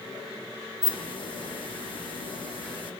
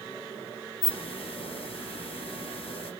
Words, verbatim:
(no speech)